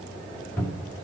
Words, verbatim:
(no speech)